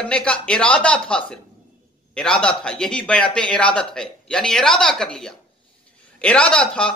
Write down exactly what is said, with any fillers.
करने का इरादा था, सिर्फ इरादा था, यही बयाते इरादत है, यानी इरादा कर लिया, इरादा था